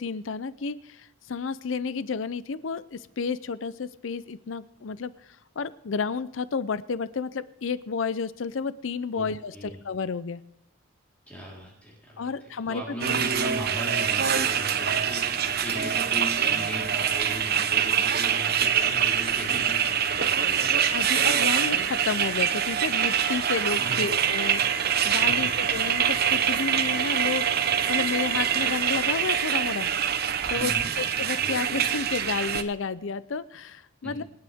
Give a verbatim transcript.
Scene था ना कि साँस लेने की जगह नहीं थी, वो स्पेस छोटा-सा स्पेस इतना मतलब और ग्राउंड था तो बढ़ते-बढ़ते मतलब एक बॉयज़ हॉस्टल से वो तीन बॉयज़ ओके, हॉस्टल कवर हो गया क्या बात है, क्या और बात है। तो हमारे पास आपने मतलब माहौल कैसा था उस वक़्त वहाँ पे कि अभी ये माहौल यहाँ पे जो है वो शिक्षा का भी स्थिति है। हाँ जी, और रंग खत्म हो गए थे, ठीक है? मिट्टी से लोग खेल रहे हैं, बालू से खेल रहे हैं, मतलब कुछ भी नहीं है ना लोग मतलब मेरे हाथ में रंग लगा हुआ है थोड़ा-मोड़ा, तो वो छोटे बच्चे आके उनके गाल में लगा दिया। तो मतलब